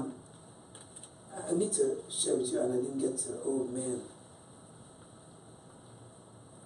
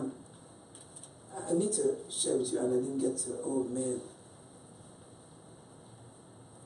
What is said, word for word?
I need to share with you, and I didn't get to, oh man.